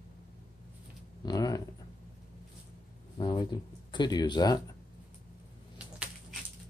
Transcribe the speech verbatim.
Alright, now we could use that.